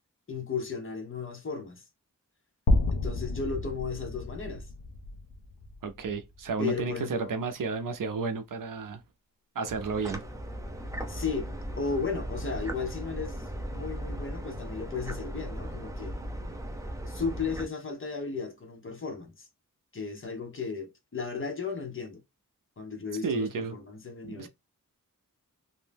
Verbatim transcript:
incursionar en nuevas formas. Entonces yo lo tomo de esas dos maneras. Ok, o sea, uno Pero, tiene por que ser ejemplo, demasiado, demasiado bueno para hacerlo bien. sí, o bueno, o sea, igual si no eres muy, muy bueno, pues también lo puedes hacer bien, ¿no? Como que suples esa falta de habilidad con un performance, que es algo que la verdad yo no entiendo cuando yo he visto Sí, los yo, performances de mi nivel.